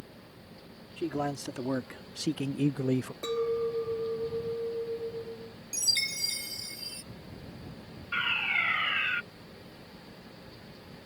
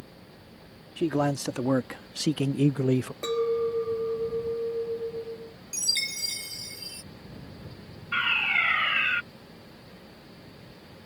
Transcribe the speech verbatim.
She glanced at the work, seeking eagerly for...